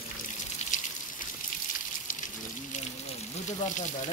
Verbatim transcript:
Butuh parta